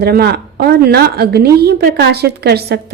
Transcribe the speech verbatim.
चंद्रमा और न अग्नि ही प्रकाशित कर सकता